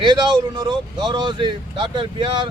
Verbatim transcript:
మేధావులు ఉన్నారో గౌరవ శ్రీ డాక్టర్ బిఆర్